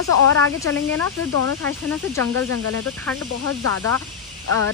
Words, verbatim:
तो और आगे चलेंगे ना, फिर दोनों साइड से ना फिर जंगल जंगल है, तो ठंड बहुत ज़्यादा